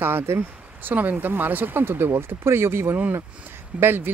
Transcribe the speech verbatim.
sono venuta a male soltanto due volte, eppure io vivo in un bel villaggio